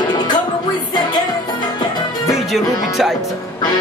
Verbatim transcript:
D J Ruby Tight.